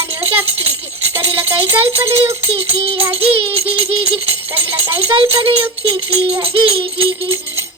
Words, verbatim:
कधीला काही कल्पनायुक्तीची हजी जी जी जी कधीला काही कल्पनायुक्तीची हजी जी जी जी